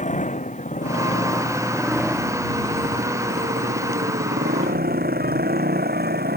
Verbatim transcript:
(no speech)